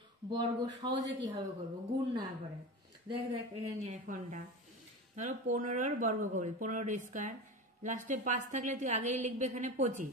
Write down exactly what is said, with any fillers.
বর্গ সহজে কিভাবে করব, গুণ না করে। দেখ দেখ এখানে নিয়ে ফোনটা ধরো পনেরোর বর্গ করবি, পনেরোটা স্কোয়ার, লাস্টে পাঁচ থাকলে তুই আগেই লিখবে এখানে পঁচিশ,